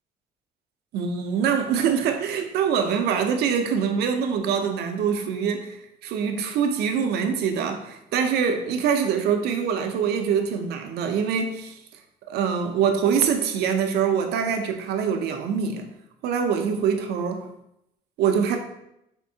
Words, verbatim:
嗯，那那那我们玩的这个可能没有那么高的难度，属于属于初级入门级的。但是一开始的时候，对于我来说，我也觉得挺难的，因为呃，我头一次体验的时候，我大概只爬了有两米，后来我一回头，我就害